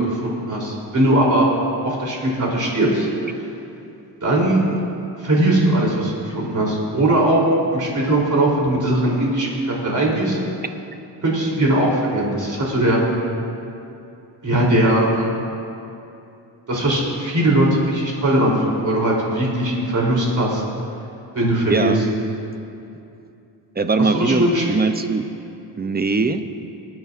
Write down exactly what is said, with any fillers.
gefunden hast. Wenn du aber auf der Spielkarte stirbst, dann verlierst du alles, was du gefunden hast. Oder auch im späteren Verlauf, wenn du mit Sachen in die Spielkarte reingehst, könntest du den auch verlieren. Das ist halt so der, ja, der, das, was viele Leute richtig toll daran finden, weil du halt wirklich einen Verlust hast, wenn du verlierst. Ja. Äh, warte mal, wie meinst du? Nee.